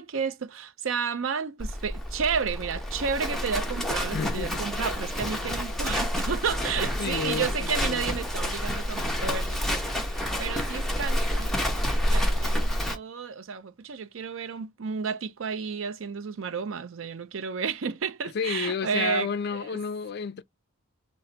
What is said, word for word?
que esto, o sea, man, pues chévere, mira, chévere que te haya comprado lo que te haya comprado, pero es que a mí que me importa. Sí, y yo sé que a mí nadie me está obligando a tomar, pero sí es todo, o sea, fue pucha, yo quiero ver un, un gatico ahí haciendo sus maromas, o sea, yo no quiero ver. Sí, o sea, eh, uno, uno entra